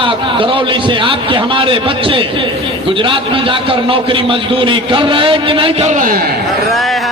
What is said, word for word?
करौली से आपके हमारे बच्चे गुजरात में जाकर नौकरी मजदूरी कर रहे हैं कि नहीं कर रहे हैं?